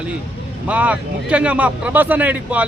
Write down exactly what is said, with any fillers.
మా ముఖ్యంగా మా ప్రభాస్ అన్న ఏడిపోవాలి.